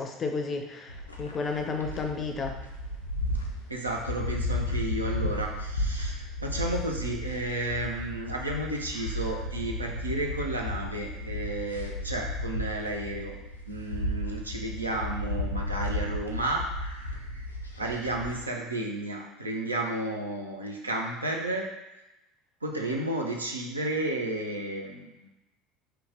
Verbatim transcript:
così, comunque una meta molto ambita. Esatto, lo penso anche io. Allora, facciamo così, ehm, abbiamo deciso di partire con la nave, eh, cioè con l'aereo. Mm, ci vediamo magari a Roma, arriviamo in Sardegna, prendiamo il camper, potremmo decidere